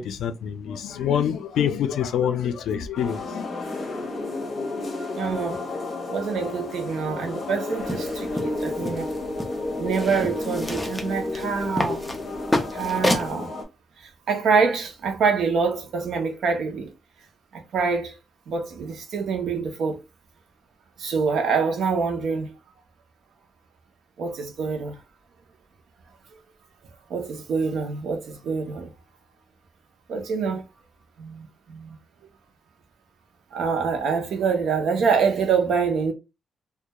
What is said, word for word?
disheartening. It's one painful thing someone needs to experience. No, wasn't a good thing now. And the person just took it and you know never returned it. I'm like, how? How? I cried. I cried a lot because me, I'm a crybaby. I cried, but it still didn't bring the phone. So I, I was now wondering what is going on. What is going on? What is going on? But you know, I, I I figured it out. Actually, I ended up buying it